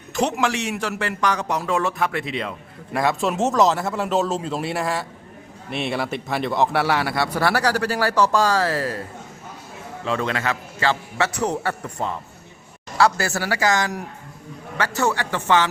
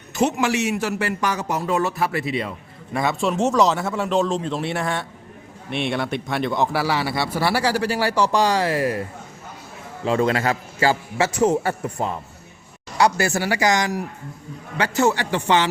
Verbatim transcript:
ทุบมารีนจนเป็นปลากระป๋องโดนรถทับเลยทีเดียวนะครับส่วนวูฟหลอดนะครับกำลังโดนลุมอยู่ตรงนี้นะฮะนี่กำลังติดพันอยู่กับออกด้านล่างนะครับสถานการณ์จะเป็นอย่างไรต่อไปเราดูกันนะครับกับ Battle at the Farm อัปเดตสถานการณ์ Battle at the Farm